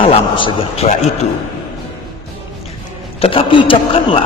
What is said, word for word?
Salam sejahtera itu. Tetapi ucapkanlah